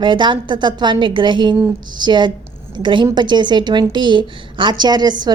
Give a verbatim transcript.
వేదాంత తత్వాన్ని గ్రహించ గ్రహింపచేసేటువంటి ఆచార్య